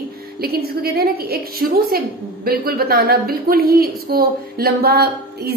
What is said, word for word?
लेकिन जिसको कहते हैं ना कि एक शुरू से बिल्कुल बताना, बिल्कुल ही उसको लंबा